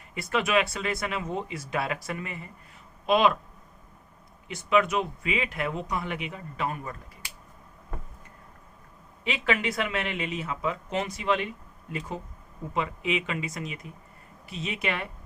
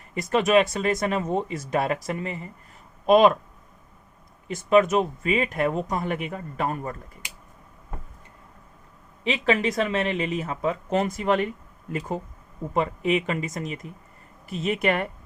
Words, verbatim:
इसका जो एक्सेलरेशन है वो इस डायरेक्शन में है और इस पर जो वेट है वो कहाँ लगेगा, डाउनवर्ड लगेगा। एक कंडीशन मैंने ले ली यहाँ पर, कौन सी वाली लिखो ऊपर, ए कंडीशन ये थी कि ये क्या है,